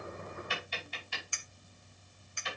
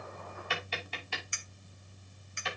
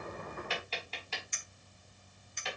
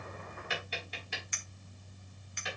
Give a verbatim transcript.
(no speech)